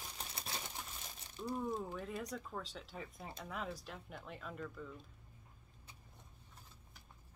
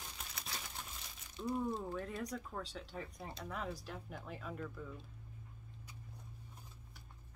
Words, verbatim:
Ooh, it is a corset type thing, and that is definitely under boob.